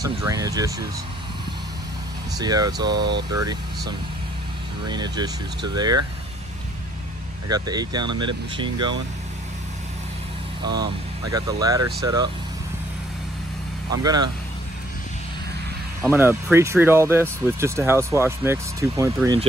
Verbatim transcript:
Some drainage issues. See how it's all dirty? Some drainage issues to there. I got the eight gallon a minute machine going. Um, I got the ladder set up. I'm gonna I'm gonna pre-treat all this with just a house wash mix, two point three injection.